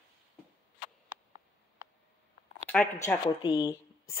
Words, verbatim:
I can check with the